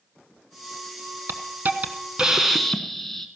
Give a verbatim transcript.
(no speech)